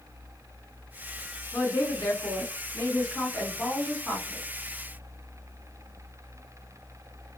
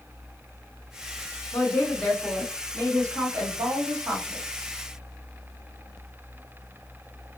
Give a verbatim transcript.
Lord David, therefore, made his cough as bald as possible.